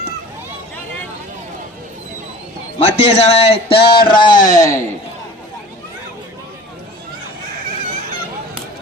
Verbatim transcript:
மத்திய சாலை third right.